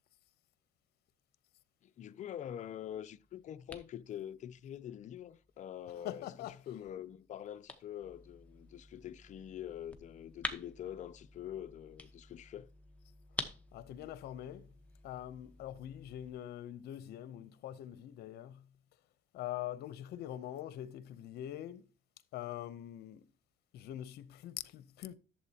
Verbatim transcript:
Du coup, euh, j'ai cru comprendre que tu écrivais des livres. Euh, est-ce que tu peux me, me parler un petit peu euh, de, de ce que tu écris, de, de tes méthodes, un petit peu de, de ce que tu fais? Ah, t'es bien informé. Euh, alors oui, j'ai une, une deuxième ou une troisième vie d'ailleurs. Euh, donc j'écris des romans, j'ai été publié. Euh, je ne suis plus, plus, plus